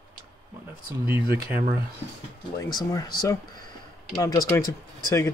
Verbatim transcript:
I might have to leave the camera laying somewhere. So now I'm just going to take it